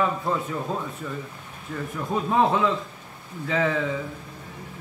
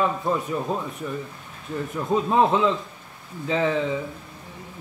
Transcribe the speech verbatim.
Voor zo goed, zo, zo goed mogelijk de